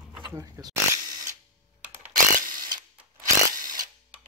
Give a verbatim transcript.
I guess